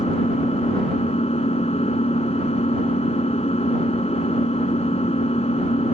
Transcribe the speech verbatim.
(no speech)